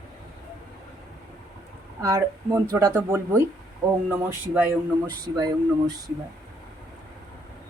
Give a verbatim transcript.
আর মন্ত্রটা তো বলবই, ওং নমঃ শিবায়, ওং নমঃ শিবায়, ওং নমঃ শিবায়।